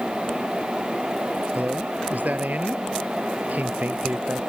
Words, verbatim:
Hello, is that Annie? King Saint Cave Fest